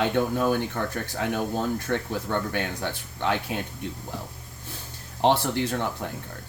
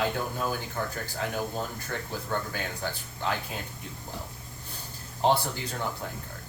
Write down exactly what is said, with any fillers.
I don't know any card tricks. I know one trick with rubber bands that I can't do well. Also, these are not playing cards.